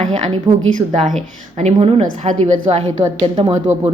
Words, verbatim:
आहे आणि भोगी सुद्धा आहे आणि म्हणूनच हा दिवस जो आहे तो अत्यंत महत्त्वपूर्ण